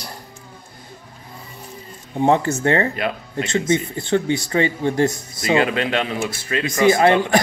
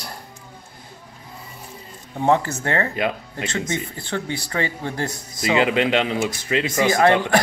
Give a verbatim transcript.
The muck is there. Yeah. It I should be see. It should be straight with this. So, so you got to bend down and look straight across see, the top I, of the